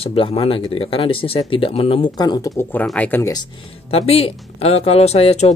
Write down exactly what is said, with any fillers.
sebelah mana gitu ya, karena di sini saya tidak menemukan untuk ukuran icon guys. Tapi e, kalau saya coba